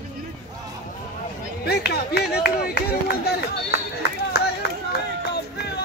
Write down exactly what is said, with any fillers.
Venga, bien, esto es lo que quiero, dale.